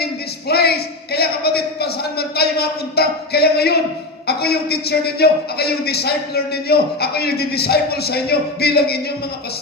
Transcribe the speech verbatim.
in this place. Kaya kapatid, saan man tayo mapunta, kaya ngayon, ako yung teacher ninyo, ako yung discipler ninyo, ako yung di-disciple sa inyo bilang inyong mga pastor.